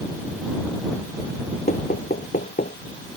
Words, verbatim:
(no speech)